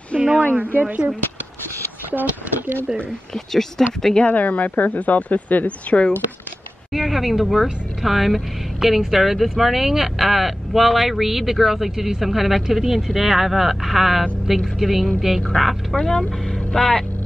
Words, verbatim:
Annoying. Get your stuff together. Get your stuff together. My purse is all twisted. It's true. We are having the worst time getting started this morning. Uh, while I read, the girls like to do some kind of activity, and today I have a have Thanksgiving Day craft for them. But